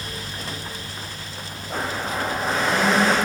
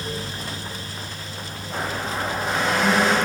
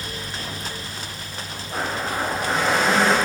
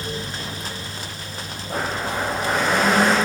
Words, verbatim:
(no speech)